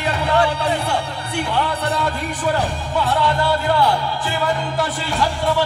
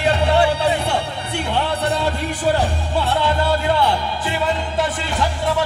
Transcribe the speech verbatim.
सिंहासनाधीश्वर Maharajadhiraj Shrimant Shri Chhatrapati